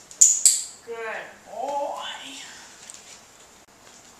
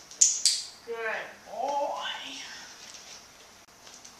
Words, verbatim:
Good boy.